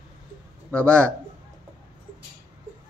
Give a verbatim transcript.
Bye bye.